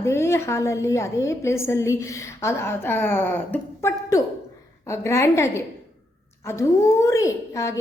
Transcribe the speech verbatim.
ಅದೇ ಹಾಲಲ್ಲಿ ಅದೇ ಪ್ಲೇಸಲ್ಲಿ ದುಪ್ಪಟ್ಟು ಗ್ರ್ಯಾಂಡಾಗಿ ಅದ್ಧೂರಿ ಆಗಿ